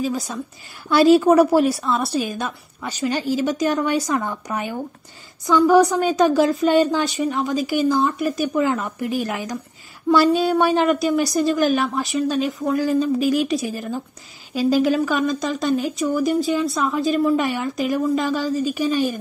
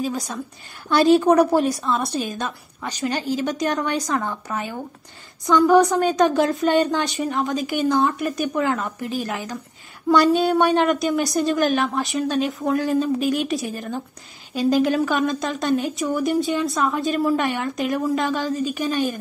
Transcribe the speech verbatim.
ദിവസം Areekode police arrest ചെയ്തത്. അശ്വിന് ഇരുപത്തിയാറ് വയസ്സാണ് പ്രായവും. സംഭവ സമയത്ത് ഗൾഫിലായിരുന്ന അശ്വിൻ അവധിക്കായി നാട്ടിലെത്തിയപ്പോഴാണ് പിടിയിലായത്. മന്യയുമായി നടത്തിയ മെസ്സേജുകളെല്ലാം അശ്വിൻ തന്റെ ഫോണിൽ നിന്നും ഡിലീറ്റ് ചെയ്തിരുന്നു. എന്തെങ്കിലും കാരണത്താൽ തന്നെ ചോദ്യം ചെയ്യാൻ സാഹചര്യമുണ്ടായാൽ തെളിവുണ്ടാകാതിരിക്കാനായിരുന്നു